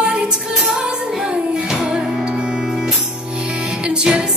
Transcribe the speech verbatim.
It's closing my heart and just